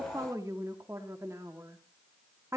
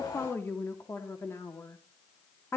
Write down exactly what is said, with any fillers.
follow you in a quarter of an hour.